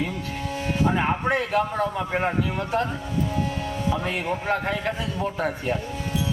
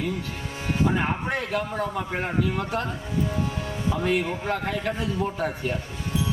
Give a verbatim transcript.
અને આપણે ગામડાઓમાં પેલા નિયમ હતા ને, અમે એ રોટલા ખાઈ ખાઈને જ મોટા થયા.